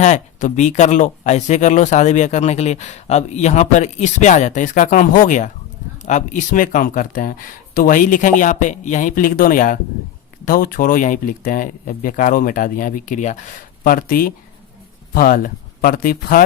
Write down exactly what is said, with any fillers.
है तो बी कर लो, ऐसे कर लो शादी ब्याह करने के लिए। अब यहाँ पर इस पे आ जाता है, इसका काम हो गया, अब इसमें काम करते हैं तो वही लिखेंगे यहाँ पे, यहीं पे लिख दो ना यार, दो छोड़ो यहीं पे लिखते हैं, बेकारों मिटा दिया अभी क्रिया। प्रतिफल, प्रतिफल